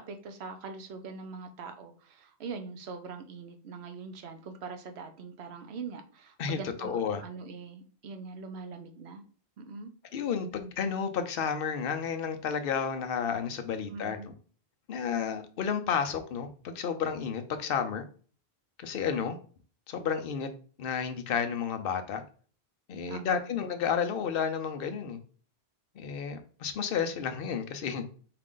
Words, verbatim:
Apekto sa kalusugan ng mga tao, ayun yung sobrang init na ngayon diyan kumpara sa dating parang ayun nga, 'pag Ay gan'tong totoo, ah. ano, eh, yun nga lumalamig na, mm. Ayun 'pag ano, 'pag summer nga ngayon lang talaga ako nakaano sa balita Mm. 'no, na walang pasok 'no, 'pag sobrang init 'pag summer. Kasi ano, sobrang init na hindi kaya ng mga bata. Eh, Oo. dati nung nag-aaral ako wala namang gano'n, eh. Eh, mas masaya sila ngayon kasi